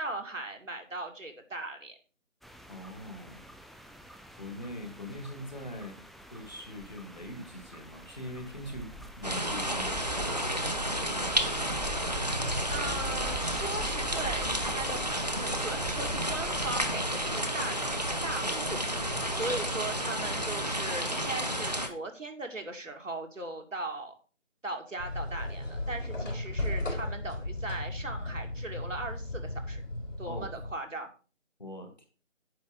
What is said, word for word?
上海买到这个大连。哦，国内国内现在会是这种雷雨季节吗？是因为天气？呃，说是对，它的反应对，说是官方给的一个大大雾，所以说他们就是应该是昨天的这个时候就到到家到大连了，但是其实是他们等于在上海滞留了二十四个小时，多么的夸张！我天，